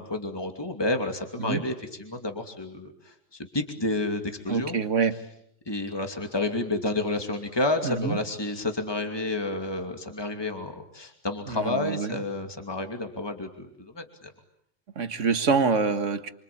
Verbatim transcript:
point de non-retour, beh, voilà, ça peut Mmh mh. m'arriver effectivement d'avoir ce ce pic d'e d'explosion OK, ouais. et voilà, ça m'est arrivé, beh, dans des relations amicales, ça Mmh me mh. relatie ça t'est m'arrivé, heu, ça m'est arrivé en dans mon Heu, travail, ouais. ça ça m'est arrivé dans pas mal de de de domaines finalement. Ouais, tu le sens, heu, tu